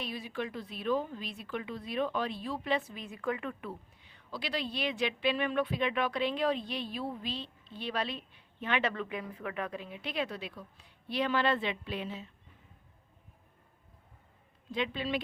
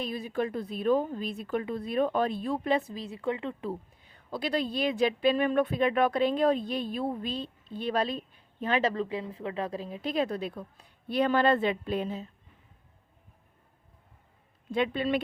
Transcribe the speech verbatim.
u is equal to zero, v is equal to zero और u plus we is equal to to. Okay, तो ये Z plane में हम लोग figure draw करेंगे और ये u v ये वाली यहाँ डब्ल्यू प्लेन में फिगर ड्रॉ करेंगे। ठीक है, तो देखो ये हमारा जेड प्लेन है, जेड प्लेन में